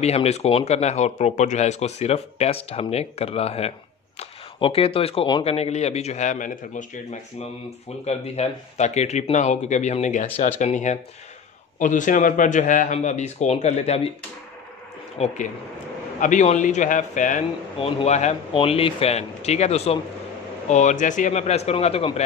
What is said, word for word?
अभी हमने इसको ऑन करना है और प्रॉपर जो है इसको सिर्फ टेस्ट हमने करना है। ओके okay, तो इसको ऑन करने के लिए अभी जो है मैंने थर्मोस्टेट मैक्सिमम फुल कर दी है ताकि ट्रिप ना हो, क्योंकि अभी हमने गैस चार्ज करनी है। और दूसरे नंबर पर जो है हम अभी इसको ऑन कर लेते हैं अभी। Okay okay. अभी ओनली जो है फ़ैन ऑन हुआ है, ओनली फ़ैन, ठीक है दोस्तों। और जैसे ही मैं प्रेस करूँगा तो कंप्रेसर